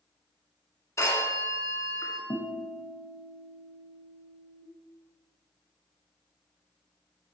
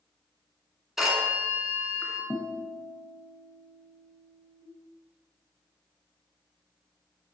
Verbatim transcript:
(no speech)